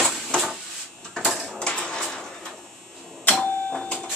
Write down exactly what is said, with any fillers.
(no speech)